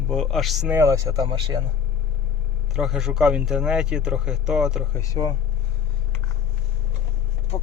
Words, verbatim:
бо аж снилася та машина. Трохи шукав в інтернеті, трохи то, трохи сьо.